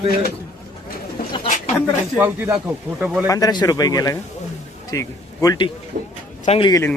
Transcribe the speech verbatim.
पावती दाखव, खोटं बोलायचं. पंधराशे रुपये गेला का? ठीक आहे. गोल्टी चांगली गेली.